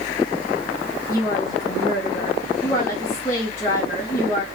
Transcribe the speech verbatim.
You are like a murderer. You are like a slave driver. You are